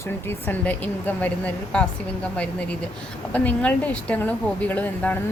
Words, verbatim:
Opportunities ഉണ്ട്, income വരുന്ന ഒരു പാസീവ് ഇൻകം വരുന്ന രീതിയിൽ. അപ്പം നിങ്ങളുടെ ഇഷ്ടങ്ങളും ഹോബികളും എന്താണെന്ന്